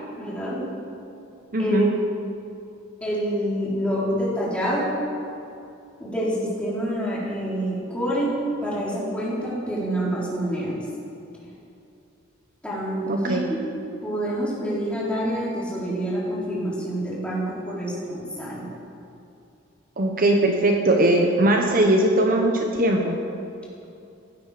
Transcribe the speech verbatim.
¿verdad? Ujú. El el log detallado del sistema, eh, Core para esa cuenta de ambas maneras. También Okey. podemos pedir al área de tesorería la confirmación del banco corresponsal. Okey, perfecto. Eh, Marce, ¿y eso toma mucho tiempo?